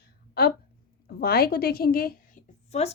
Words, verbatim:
अब वाई को देखेंगे। फर्स्ट